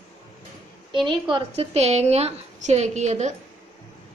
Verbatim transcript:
ഇനി കുറച്ച് തേങ്ങ ചിരകിയത്